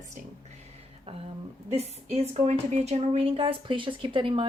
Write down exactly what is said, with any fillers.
Um, this is going to be a general reading, guys. Please just keep that in mind.